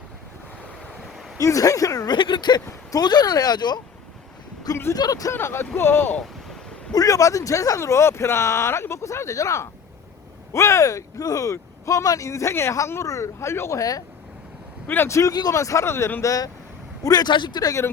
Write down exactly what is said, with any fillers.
인생을 왜 그렇게 도전을 해야죠? 금수저로 태어나가지고 물려받은 재산으로 편안하게 먹고 살아야 되잖아. 왜 그 험한 인생의 항로를 하려고 해? 그냥 즐기고만 살아도 되는데 우리의 자식들에게는